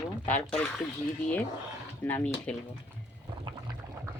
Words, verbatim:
তারপর একটু ঘি দিয়ে নামিয়ে ফেলবো।